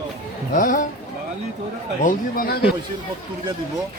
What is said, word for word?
হ্যাঁ বাঙালি তোরা বৌদি বানাই পয়সার পত্তরকে দিব